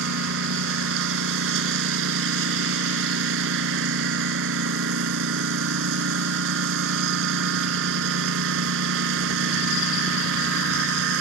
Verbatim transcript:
(no speech)